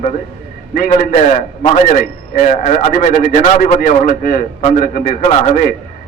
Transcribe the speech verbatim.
நீங்கள் இந்த மகஜரை அதிபருக்கு ஜனாதிபதி அவர்களுக்கு தந்திருக்கின்றீர்கள். ஆகவே